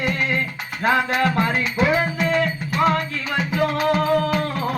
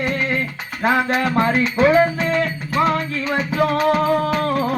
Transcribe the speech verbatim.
நாங்க மாறி குழந்தை வாங்கி வச்சோம்.